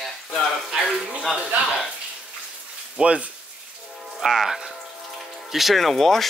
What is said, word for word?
I removed the dowel. Was ah, you shouldn't have washed.